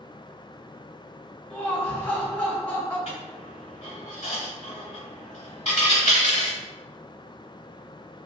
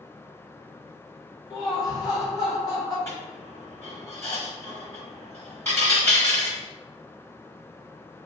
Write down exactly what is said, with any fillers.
(no speech)